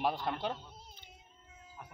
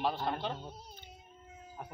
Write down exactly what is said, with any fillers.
মাথা সামনে করো।